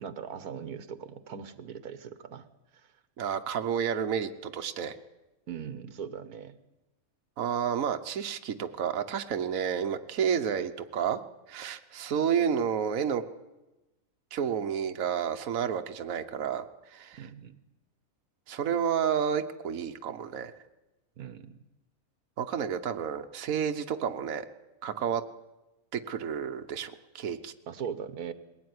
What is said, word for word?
なんだろう、朝のニュースとかも楽しく見れたりするかな。あー、株をやるメリットとして。うん、そうだね。ああ、まあ、知識とか、あ、確かにね、今、経済とか、そういうのへの興味がそんなあるわけじゃないから、うんそれは一個いいかもね。うん。うん。わかんないけど、多分、政治とかもね、関わってくるでしょ、景気。あ、そうだね。